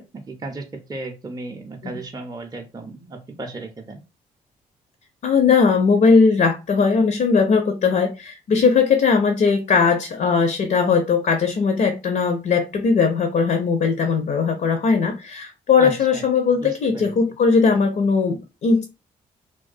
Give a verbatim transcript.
নাকি কাজের ক্ষেত্রে একদমই মানে হুম। কাজের সময় মোবাইলটা একদম আপনি পাশে রেখে দেন? আ না, মোবাইল রাখতে হয়। অনেক সময় ব্যবহার করতে হয়। বেশিরভাগ ক্ষেত্রে আমার যে কাজ আ সেটা হয়তো কাজের সময় তো একটানা ল্যাপটপই ব্যবহার করা হয়। মোবাইল তেমন ব্যবহার করা হয় না। আচ্ছা, পড়াশোনার সময় বলতে কি বুঝতে যে হুট পেরেছি। করে যদি আমার কোনো ইন